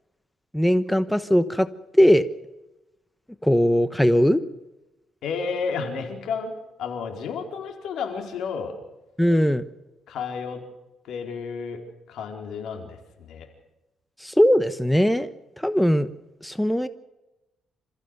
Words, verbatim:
年間パスを買ってこう通う。えー、年間あもう地元の人がむしろうん通ってる感じなんですね。そうですね。多分その